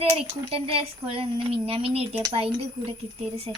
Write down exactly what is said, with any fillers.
റിക്കൂട്ടൻ്റെ സ്കൂളിൽ നിന്ന് മിന്നാമിന്നി കിട്ടിയപ്പോൾ അതിൻ്റെ കൂടെ കിട്ടിയൊരു സെറ്റ്